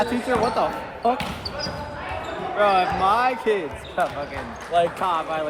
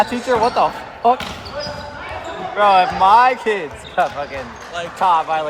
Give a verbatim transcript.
Teacher, what the fuck? Bro, if my kids got fucking like caught by like